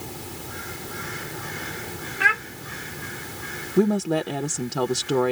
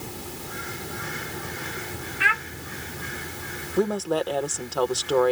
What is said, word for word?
We must let Edison tell the story